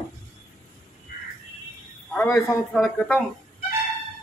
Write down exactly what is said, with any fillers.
అరవై సంవత్సరాల క్రితం